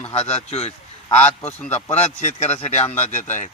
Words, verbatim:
हा चोवीस आजपासूनचा परत शेतकऱ्यासाठी अंदाज देत आहे।